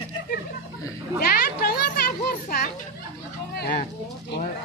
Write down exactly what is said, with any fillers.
Ya, toma esta fuerza.